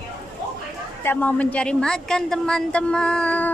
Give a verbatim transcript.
Kita mau mencari makan teman-teman.